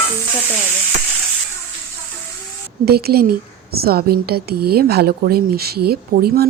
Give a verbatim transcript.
উল্টাতে হবে। দেখলেনি সয়াবিনটা দিয়ে ভালো করে মিশিয়ে পরিমাণ